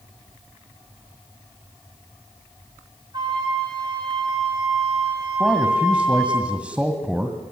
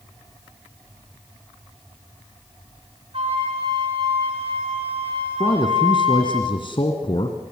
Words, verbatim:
Fry a few slices of salt pork